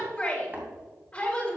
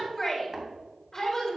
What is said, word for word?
afraid. I was